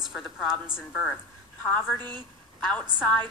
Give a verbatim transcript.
for the problems in birth. Poverty outside